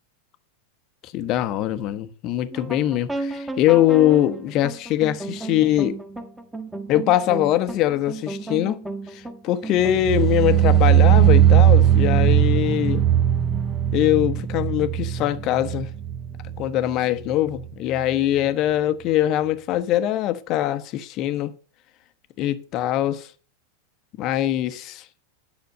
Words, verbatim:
Que da hora, mano. Muito bem mesmo. Eu já cheguei a assistir. Eu passava horas e horas assistindo, porque minha mãe trabalhava e tal, e aí eu ficava meio que só em casa quando era mais novo. E aí era o que eu realmente fazia era ficar assistindo e tal. Mas.